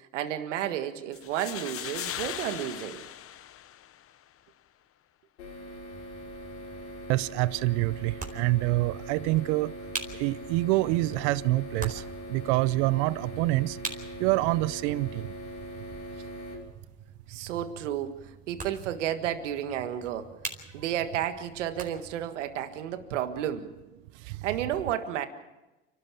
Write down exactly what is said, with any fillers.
And in marriage, if one loses, both are losing. Yes, absolutely. And uh, I think uh, e- ego is has no place because you are not opponents, you are on the same team. So true. People forget that during anger, they attack each other instead of attacking the problem. And you know what matters?